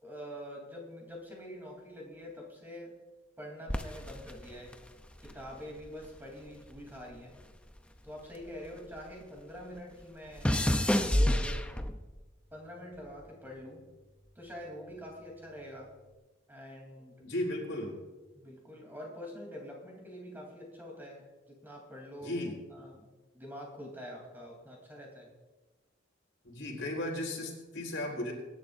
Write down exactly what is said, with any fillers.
अ, जब जब से मेरी नौकरी लगी है तब से पढ़ना तो मैंने बंद कर दिया है। किताबें भी बस पढ़ी हुई धूल खा रही हैं। तो आप सही कह रहे हो, चाहे पंद्रह मिनट ही मैं पंद्रह मिनट लगा के पढ़ लूँ तो शायद वो भी काफ़ी अच्छा रहेगा। एंड जी बिल्कुल। बिल्कुल, और पर्सनल डेवलपमेंट के लिए भी काफ़ी अच्छा होता है। जितना आप पढ़ लो जी उतना दिमाग खुलता है आपका, उतना अच्छा रहता है। जी, कई बार जिस स्थिति से आप गुजर